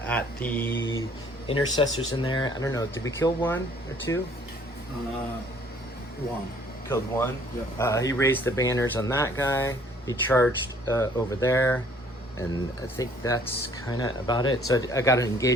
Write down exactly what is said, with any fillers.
At the intercessors in there, I don't know, did we kill one or two? Uh, one. Killed one? Yeah. Uh, he raised the banners on that guy. He charged uh, over there. And I think that's kind of about it. So I got to engage.